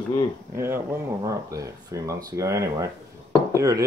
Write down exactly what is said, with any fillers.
Ooh, yeah, when we were up there a few months ago anyway. Here it is.